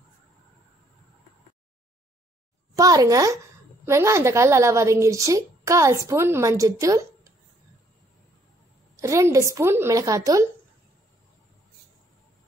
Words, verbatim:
பாருங்க, வெங்காயம் தக்காளி நல்லா வதங்கிருச்சு. கால் ஸ்பூன் மஞ்சத்தூள், ரெண்டு ஸ்பூன் மிளகாத்தூள்,